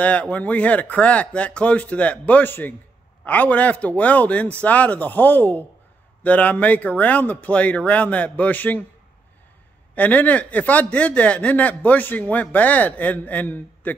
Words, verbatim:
that when we had a crack that close to that bushing, I would have to weld inside of the hole that I make around the plate, around that bushing. And then it, if I did that and then that bushing went bad and, and the